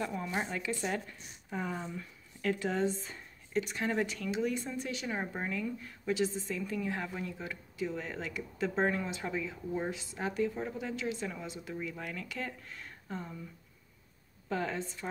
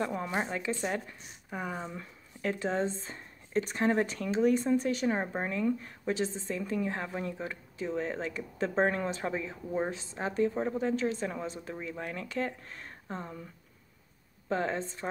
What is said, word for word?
at Walmart, like I said. Um, it does, it's kind of a tingly sensation or a burning, which is the same thing you have when you go to do it. Like, the burning was probably worse at the Affordable Dentures than it was with the Reline It kit. Um, but as far